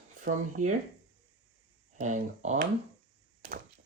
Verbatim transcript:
from here, hang on,